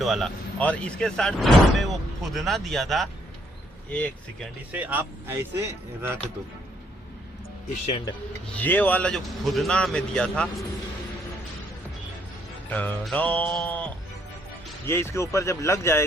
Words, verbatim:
वाला, और इसके साथ में वो खुदना दिया था। एक सेकंड, इसे आप ऐसे रख दो स्टैंड, ये वाला जो खुदना हमें दिया था ये इसके ऊपर जब लग जाएगा